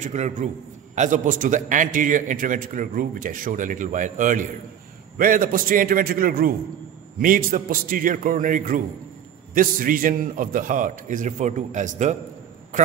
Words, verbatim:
intraventricular groove, as opposed to the anterior intraventricular groove, which I showed a little while earlier. Where the posterior intraventricular groove meets the posterior coronary groove, this region of the heart is referred to as the